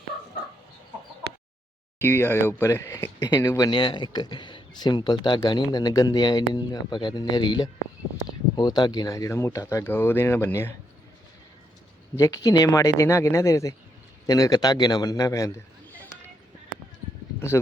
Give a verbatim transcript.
ਵੀ ਆ ਗਿਆ ਉੱਪਰ। ਇਹਨੂੰ ਬੰਨਿਆ ਇੱਕ ਸਿੰਪਲ ਧਾਗਾ ਨਹੀਂ ਹੁੰਦਾ ਨਾ, ਗੰਦਿਆਂ ਇਹਨੂੰ ਆਪਾਂ ਕਹਿ ਦਿੰਦੇ ਹਾਂ ਰੀਲ, ਉਹ ਧਾਗੇ ਨਾਲ, ਜਿਹੜਾ ਮੋਟਾ ਧਾਗਾ ਉਹਦੇ ਨਾਲ ਬੰਨਿਆ। ਜੇ ਕਿੰਨੇ ਮਾੜੇ ਦਿਨ ਆ ਗਏ ਨਾ ਤੇਰੇ ਤੇ, ਤੈਨੂੰ ਇੱਕ ਧਾਗੇ ਨਾਲ ਬੰਨਣਾ ਪੈਂਦਾ।